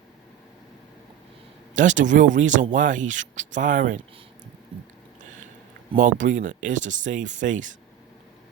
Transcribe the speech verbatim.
That's the real reason why he's firing Mark Breland, is to save face.